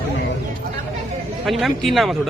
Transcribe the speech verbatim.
ਹਾਂਜੀ ਮੈਮ, ਕੀ ਨਾਮ ਹੈ ਤੁਹਾਡਾ?